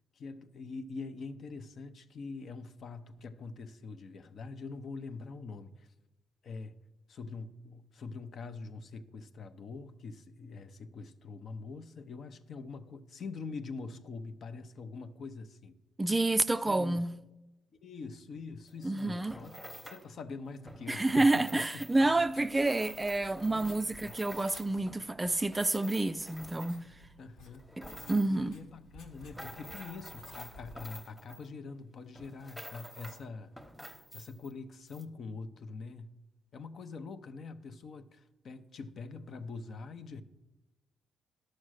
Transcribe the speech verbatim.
Que é, e, e é e é interessante que é um fato que aconteceu de verdade, eu não vou lembrar o nome, é sobre um, sobre um caso de um sequestrador que se- é, sequestrou uma moça. Eu acho que tem alguma coisa. Síndrome de Moscou, me parece que é alguma coisa assim. De Estocolmo. Isso, isso, isso aí. Uhum. Você está sabendo mais do que eu. Não, é porque é uma música que eu gosto muito fa- cita sobre isso. Então, Aham. E, e é bacana, né? Porque tem isso, a- a- a- acaba gerando, pode gerar a- essa, essa conexão com o outro, né? É uma coisa louca, né? A pessoa pe- te pega para abusar e de